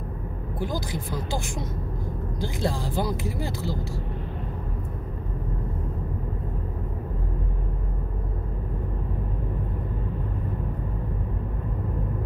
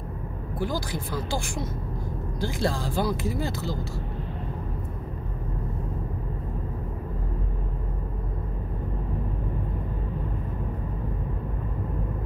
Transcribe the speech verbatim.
Que l'autre, il fait un torchon. On dirait qu'il est à vingt kilomètres, l'autre.